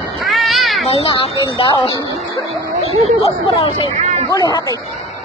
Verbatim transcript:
May na akin daw. Gusto ko raw siya. Gulo hati.